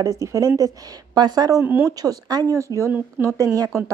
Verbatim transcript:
diferentes. Pasaron muchos años, yo no, no tenía contacto